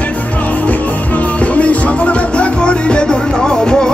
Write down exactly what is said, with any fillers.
তুমি সকল ব্যথা করিলে দুর্লভ